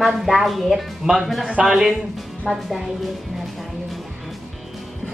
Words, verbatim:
Mag-diet. Mag-salin. Mag-diet na tayo lahat.